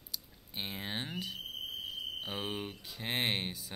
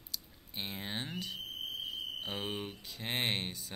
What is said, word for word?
And okay, so